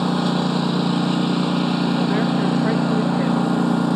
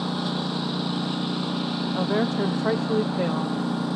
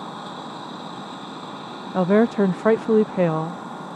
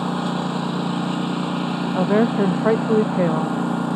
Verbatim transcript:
Alberta turned frightfully pale.